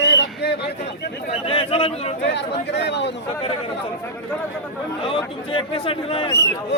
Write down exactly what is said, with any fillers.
तुमच्या एकट्यासाठी नाही